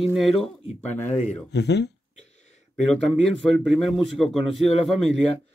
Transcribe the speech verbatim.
minero y panadero. Uh-huh. Pero también fue el primer músico conocido de la familia